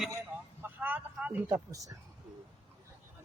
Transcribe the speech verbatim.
Tapos.